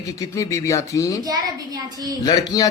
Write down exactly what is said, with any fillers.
की कितनी बीवियां थीं? ग्यारह बीवियां थीं। लड़कियां